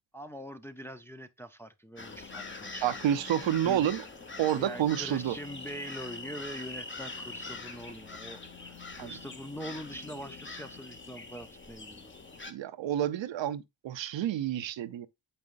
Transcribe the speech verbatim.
Ama orada biraz yönetmen farkı vermiş. Ah, Christopher Nolan orada yani konuşturdu. Christian Bale oynuyor ve yönetmen Christopher Nolan. O Christopher Nolan dışında başkası yapsa büyük bir kadar tutmayabilir. Ya olabilir ama aşırı iyi işledi.